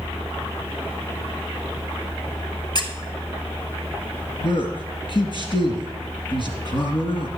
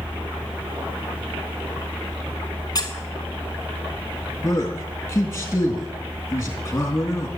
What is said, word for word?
Bird, keep still. He's coming out.